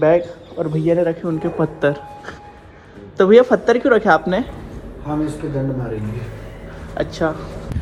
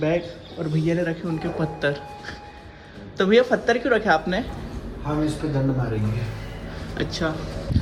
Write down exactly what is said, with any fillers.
Bag और भैया ने रखे उनके पत्थर। तो भैया पत्थर क्यों रखे आपने? हम इस पे दंड मारेंगे। अच्छा